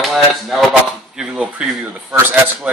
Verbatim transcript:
Now we're about to give you a little preview of the first Escalade.